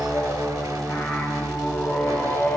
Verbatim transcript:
(no speech)